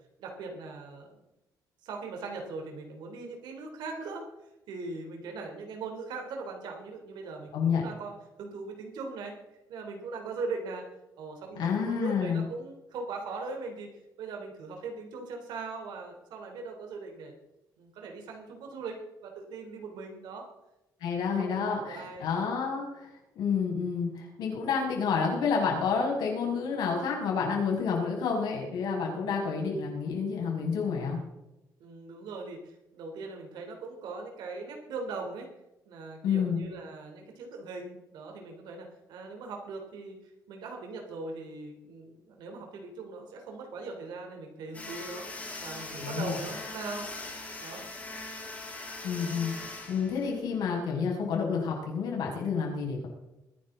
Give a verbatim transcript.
Đặc biệt nà sau khi mà sang Nhật rồi thì mình lại muốn đi những cái nước khác nữa, thì mình thấy nà những cái ngôn ngữ khác rất là quan trọng. Ví dụ như bây giờ mình Công cũng nhận. đang có hứng thú với tiếng Trung này, nên là mình cũng đang có dự định nà, ồ, sau khi mà những nước đấy nó À! cũng không quá khó đối với mình thì bây giờ mình thử học thêm tiếng Trung xem sao, và sau này biết đâu có dự định để, ừm, có thể đi sang Trung Quốc du lịch và tự tin đi một mình, đó, Hay đó, hay không đó. cần có ai. Đó, ừm, ừm, mình cũng đang định hỏi là không biết là bạn có cái ngôn ngữ nào khác mà bạn đang muốn thử học nữa không ấy? Thế là bạn cũng đang có ý định là nghĩ đến chuyện học tiếng Trung, phải không? Ừm, đúng rồi. Thì đầu tiên là mình thấy nó cũng có những cái nét tương đồng ấy, nà, kiểu như Ừm. là, những cái chữ tượng hình. Đó, thì mình cũng thấy nà, à, nếu mà học được thì mình đã học tiếng Nhật rồi thì, ừm, nếu mà học thêm tiếng Trung nó cũng sẽ không mất quá nhiều thời gian nên mình thấy hứng thú với nó, và mình thử bắt Đúng đầu rồi. với nó xem sao. Đó. Ừm, ừm. Ừm, thế thì khi mà, kiểu như là, không có động lực học thì không biết là bạn sẽ thường làm gì để có